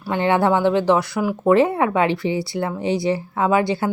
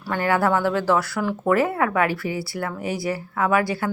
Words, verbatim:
মানে রাধা মাধবের দর্শন করে আর বাড়ি ফিরেছিলাম। এই যে আবার যেখান